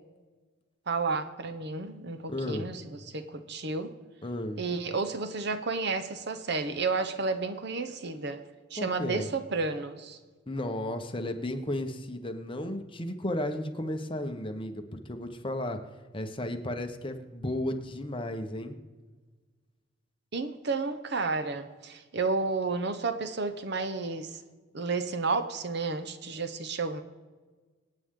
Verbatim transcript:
falar pra mim um pouquinho, Hum, se você curtiu. hum. E, ou se você já conhece essa série. Eu acho que ela é bem conhecida. Qual Chama que The é? Sopranos. Nossa, ela é bem conhecida. Não tive coragem de começar ainda, amiga, porque eu vou te falar, essa aí parece que é boa demais, hein? Então, cara, eu não sou a pessoa que mais lê sinopse, né, antes de assistir alguma.